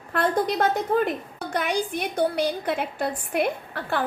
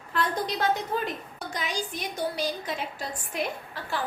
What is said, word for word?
फालतू की बातें थोड़ी। तो गाइस ये दो मेन कैरेक्टर्स थे अकाउंट